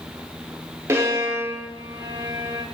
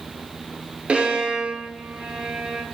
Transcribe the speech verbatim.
(no speech)